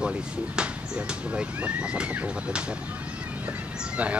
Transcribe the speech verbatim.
koalisi yang mulai masyarakat Kabupaten Serang. Nah,